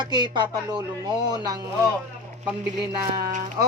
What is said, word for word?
Kay Papa Lolo mo ng pambili na